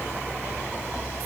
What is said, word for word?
(no speech)